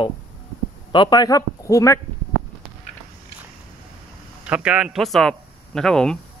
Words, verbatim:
ต่อไปครับครูแม็กทำการทดสอบนะครับผม